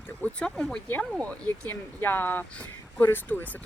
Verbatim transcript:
У цьому моєму, яким я користуюся,